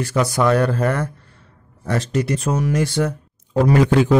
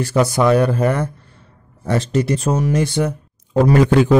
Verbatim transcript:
इसका शायर है एस टी तीन सौ उन्नीस और मिल्क रिकॉर्ड